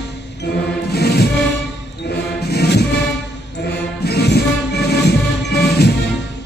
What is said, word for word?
(no speech)